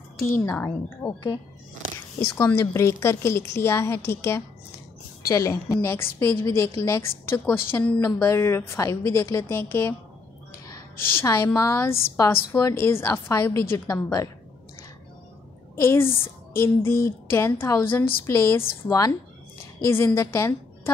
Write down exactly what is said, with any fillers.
Fifty nine. Okay, इसको हमने break करके लिख लिया है, ठीक है। चलें नेक्स्ट पेज भी देख, नेक्स्ट क्वेश्चन नंबर फाइव भी देख लेते हैं कि शाइमाज password is a five digit number, is in the ten thousands place one, is in the tenth